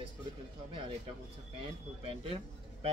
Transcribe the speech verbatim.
করে ফেলতে হবে। আর এটা হচ্ছে প্যান্ট, ওই প্যান্টের